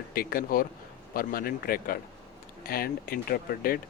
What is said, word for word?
taken for permanent record and interpreted